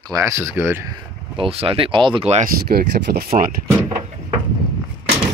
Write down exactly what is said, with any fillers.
Glass is good. Both sides. I think all the glass is good except for the front.